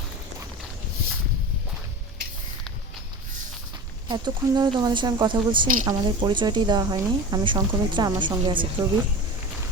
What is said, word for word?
এতক্ষণ ধরে তোমাদের সঙ্গে কথা বলছি, আমাদের পরিচয়টি দেওয়া হয়নি। আমি শঙ্খমিত্রা, আমার সঙ্গে আছে প্রবীর।